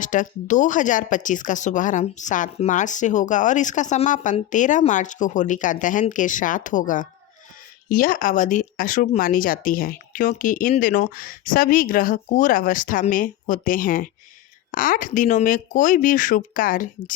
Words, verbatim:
अष्टक दो हज़ार पच्चीस का शुभारंभ सात मार्च से होगा और इसका समापन तेरह मार्च को होलिका दहन के साथ होगा। यह अवधि अशुभ मानी जाती है क्योंकि इन दिनों सभी ग्रह क्रूर अवस्था में होते हैं। आठ दिनों में कोई भी शुभ कार्य